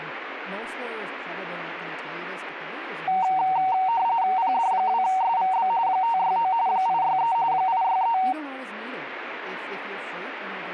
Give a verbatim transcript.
Most lawyers probably aren't going to tell you this, but the lawyers usually didn't get paid. If your case settles, that's how it works. You get a portion of that as the lawyer. You don't always need it. If, if you're free and you're